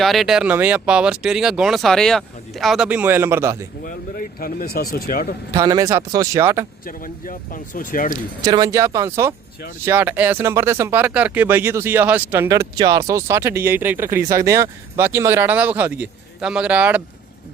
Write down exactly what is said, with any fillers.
ਚਾਰੇ ਟਾਇਰ ਨਵੇਂ ਆ, ਪਾਵਰ ਸਟੀਅਰਿੰਗ ਆ, ਗੁਣ ਸਾਰੇ ਆ। ਤੇ ਆਪਦਾ ਵੀ ਮੋਬਾਈਲ ਨੰਬਰ ਦੱਸ ਦੇ। ਮੋਬਾਈਲ ਮੇਰਾ ਅਠਾਨਵੇਂ ਸੱਤ ਸੌ ਛਿਆਹਠ ਅਠਾਨਵੇਂ ਸੱਤ ਸੌ ਛਿਆਹਠ ਚੁਰੰਜਾ ਪੰਜ ਸੌ ਛਿਆਹਠ ਜੀ ਚੁਰੰਜਾ ਪੰਜ ਸੌ ਛਿਆਹਠ। ਇਸ ਨੰਬਰ ਤੇ ਸੰਪਰਕ ਕਰਕੇ ਬਾਈ ਜੀ ਤੁਸੀਂ ਆਹ ਸਟੈਂਡਰਡ ਚਾਰ ਸੌ ਸੱਠ ਡੀ ਆਈ ਟਰੈਕਟਰ ਖਰੀਦ ਸਕਦੇ ਆ। ਬਾਕੀ ਮਗਰਾੜਾਂ ਦਾ ਵਿਖਾ ਦਈਏ ਤਾਂ ਮਗਰਾੜ